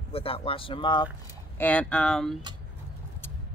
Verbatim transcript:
without washing them off. And um,